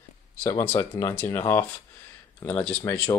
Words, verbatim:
set one side to nineteen and a half, and then I just made sure